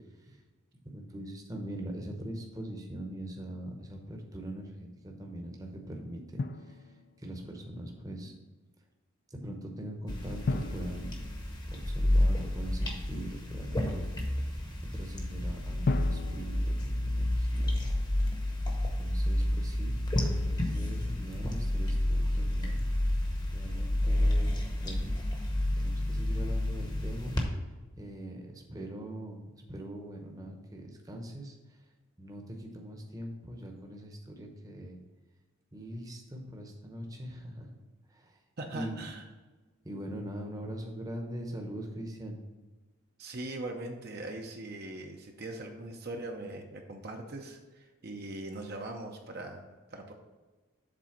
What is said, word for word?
Como tú dices también, la- esa predisposición y esa, esa apertura energética también es la que permite que las personas pues de pronto tengan contacto, puedan observar, puedan sentir, puedan ver, trascender a a un espíritu. Entonces, pues sí, es muy genial hacer esto, genial. Realmente, bueno, tenemos que seguir hablando del tema. Eh, espero, espero, bueno, nada, que descanses. No te quito más tiempo, ya con esa historia quedé listo para esta noche. Y, y bueno, nada, un abrazo grande, saludos Cristian. Sí, igualmente, ahí si, si tienes alguna historia me, me compartes y nos llamamos para, para